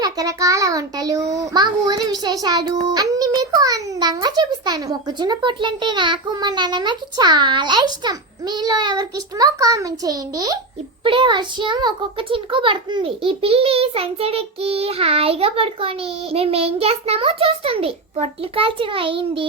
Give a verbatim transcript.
రకరకాల వంటలు, మా ఊరి విశేషాలు అన్ని మీకు అందంగా చూపిస్తాను. మొక్కజొన్న పొట్లు అంటే నాకు మా నాన్నమ్మకి చాలా ఇష్టం. మీలో ఎవరికి ఇష్టమో కామెంట్ చేయండి. ఇప్పుడే వర్షం ఒక్కొక్క చినుకు పడుతుంది. ఈ పిల్లి సన్సెట్ ఎక్కి హాయిగా పడుకొని మేమేం చేస్తున్నామో చూస్తుంది. పొట్లు కాల్చడం అయింది.